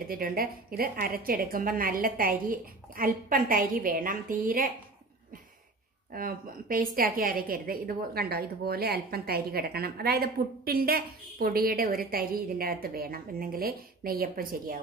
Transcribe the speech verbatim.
എടുത്തിട്ടുണ്ട്. ഇത് അരച്ചെടുക്കുമ്പോൾ നല്ല തരി, അല്പം തരി വേണം, തീരെ പേസ്റ്റാക്കി അരയ്ക്കരുത്. ഇത് കണ്ടോ, ഇതുപോലെ അല്പം തരി കിടക്കണം. അതായത് പുട്ടിൻ്റെ പൊടിയുടെ ഒരു തരി ഇതിൻ്റെ അകത്ത് വേണം, എന്നെങ്കിലേ നെയ്യപ്പം ശരിയാവും.